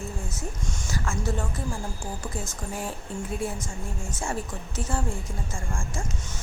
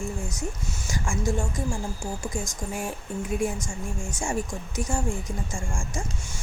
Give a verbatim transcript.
వేసి అందులోకి మనం పోపుకి వేసుకునే ఇంగ్రీడియంట్స్ అన్నీ వేసి అవి కొద్దిగా వేగిన తర్వాత